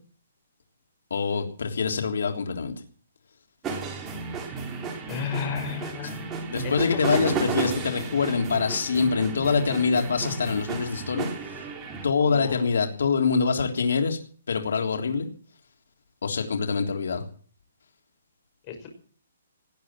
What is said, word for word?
¿O prefieres ser olvidado completamente? Después de que te vayas, prefieres que te recuerden para siempre, en toda la eternidad vas a estar en los libros de historia, toda la eternidad, todo el mundo va a saber quién eres, pero por algo horrible, o ser completamente olvidado. Esto,